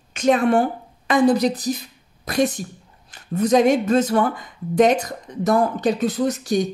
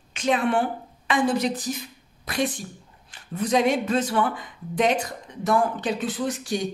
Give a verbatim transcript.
clairement un objectif précis. Vous avez besoin d'être dans quelque chose qui est